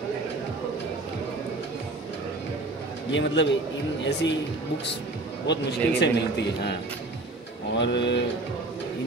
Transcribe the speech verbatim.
ये मतलब इन ऐसी बुक्स बहुत मुश्किल से मिलती है। हाँ, और